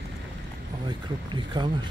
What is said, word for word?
Og i klubben i Kammer.